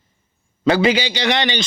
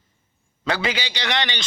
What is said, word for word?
Magbigay ka nga ng